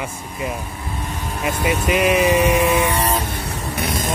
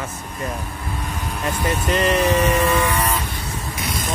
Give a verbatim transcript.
Asik ya. S P D